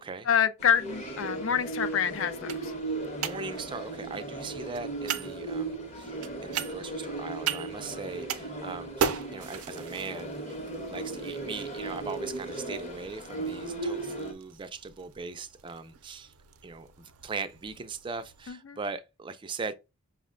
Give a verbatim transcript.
Okay. Uh, Garden uh, Morningstar brand has those. Morningstar. Okay, I do see that in the um, in the grocery store aisle. Now, I must say, um, you know, as, as a man who likes to eat meat, you know, I've always kind of stayed away from these tofu, vegetable-based, um, you know, plant vegan stuff. Mhm. But like you said.